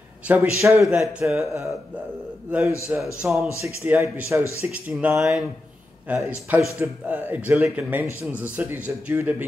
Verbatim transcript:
So we show that uh, uh, those uh, Psalm sixty-eight, we show sixty-nine uh, is post-exilic and mentions the cities of Judah being